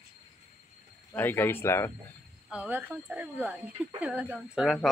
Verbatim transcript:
Hi guys lang. Oh, welcome to our vlog. Welcome to our vlog.